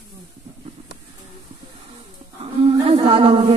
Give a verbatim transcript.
Khazalo